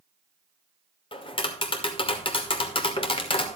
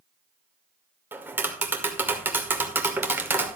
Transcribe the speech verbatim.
(no speech)